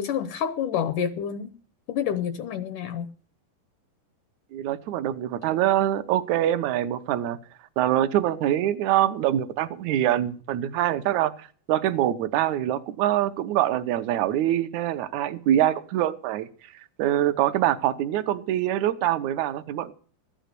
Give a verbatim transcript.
chắc còn khóc bỏ việc luôn. Không biết đồng nghiệp chỗ mày như nào. Thì nói chung là đồng nghiệp của tao rất ok mà một phần là là nói chung là thấy uh, đồng nghiệp của tao cũng hiền, phần thứ hai là chắc là do cái mồm của tao thì nó cũng uh, cũng gọi là dẻo dẻo đi, thế nên là ai cũng quý ai cũng thương mày. Ờ, có cái bà khó tính nhất công ty ấy, lúc tao mới vào tao thấy mọi